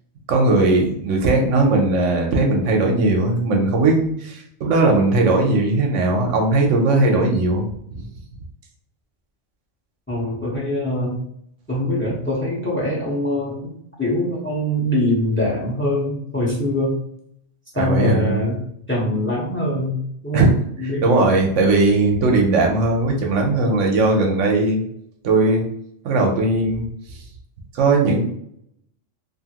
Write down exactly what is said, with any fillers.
Có người người khác nói mình là thấy mình thay đổi nhiều á, mình không biết lúc đó là mình thay đổi nhiều như thế nào á. Ông thấy tôi có thay đổi nhiều không? Ờ, tôi thấy ờ, tôi không biết nữa, tôi thấy có vẻ ông ờ, kiểu ông điềm đạm hơn hồi xưa, À xong vậy rồi à. trầm lắng hơn, đúng không? Không biết. Đúng rồi, tại vì tôi điềm đạm hơn với trầm lắng hơn là do gần đây tôi bắt đầu tôi có những